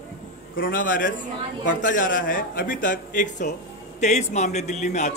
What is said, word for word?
Corona virus बढ़ता जा रहा है। अभी तक एक सौ तेईस मामले दिल्ली में आ